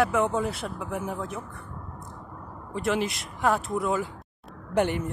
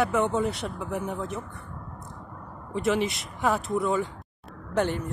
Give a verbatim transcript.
Ebbe a balesetbe benne vagyok, ugyanis hátulról belém jött.